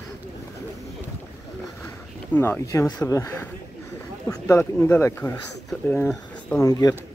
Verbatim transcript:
No, idziemy sobie, już daleko, niedaleko jest Stadion Gier